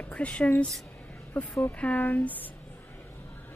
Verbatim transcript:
Cushions for four pounds.